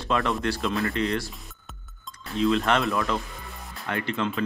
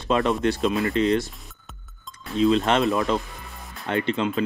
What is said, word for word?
part of this community is you will have a lot of I T companies